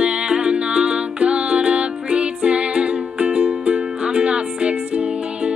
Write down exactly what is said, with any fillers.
They're not gonna pretend I'm not sixteen.